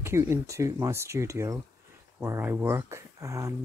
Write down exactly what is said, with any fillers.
You into my studio where I work, and